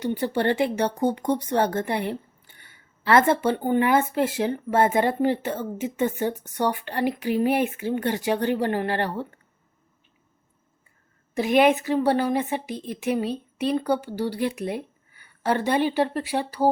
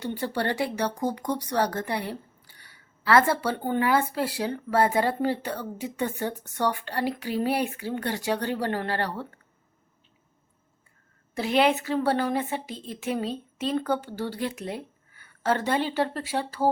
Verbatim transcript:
तुमचं परत एकदा खूप खूप स्वागत आहे। आज आपण उन्हाळा स्पेशल बाजारात मिळतं अगदी तसंच सॉफ्ट आणि क्रीमी आईस्क्रीम घरच्या घरी बनवणार आहोत। तर हे आईस्क्रीम बनवण्यासाठी इथे मी तीन कप दूध घेतले। अर्धा लिटरपेक्षा थोडं